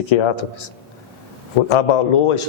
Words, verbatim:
psiquiátricos, abalou a